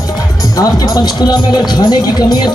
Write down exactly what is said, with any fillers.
आपकी पंचकूला में अगर खाने की कमी है